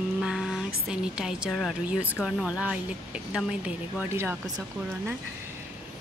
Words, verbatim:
mask सेनिटाइजरहरू use गर्नु होला अहिले एकदमै धेरै बढिरहेको छ कोरोना